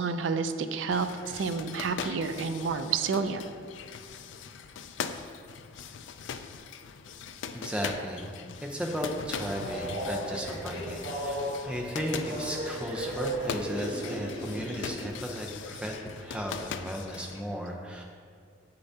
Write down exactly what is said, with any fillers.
on holistic health seem happier and more resilient. Exactly. It's about thriving, not just surviving. I think if schools, workplaces, and communities emphasize preventive health and wellness more,